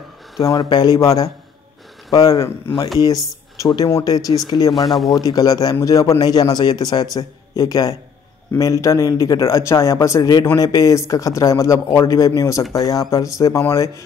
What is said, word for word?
तो हमारा पहली बार है, पर ये छोटे मोटे चीज़ के लिए मरना बहुत ही गलत है। मुझे यहाँ पर नहीं जाना चाहिए था शायद से। ये क्या है? Milton indicator. अच्छा, यहाँ पर से रेड होने पे इसका खतरा है, मतलब और रिवाइव नहीं हो सकता। यहाँ पर सिर्फ हमारे